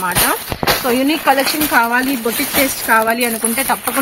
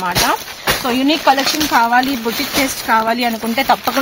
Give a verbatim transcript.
so unique collection కావాలి, boutique taste కావాలి అనుకుంటే తప్పకుండా